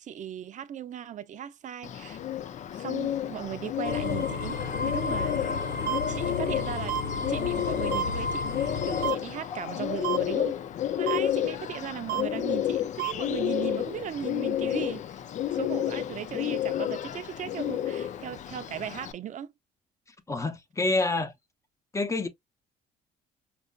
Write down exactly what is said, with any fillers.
Chị hát nghêu ngao và chị hát sai, xong mọi người đi quay lại nhìn chị. Đến lúc mà chị phát hiện ra là chị bị mọi người nhìn, lúc đấy chị mới kiểu chị đi hát cả một dòng lượt ngửa đấy. Mãi chị mới phát hiện ra là mọi người đang nhìn chị. Mọi người nhìn nhìn mà không biết là nhìn mình cái gì. Xấu hổ vãi, từ đấy trở đi chẳng bao giờ chết chết chết chết theo theo theo cái bài hát đấy nữa. Ủa, cái à, cái cái